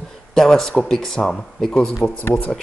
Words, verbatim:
telescopic sum, because what's what's actually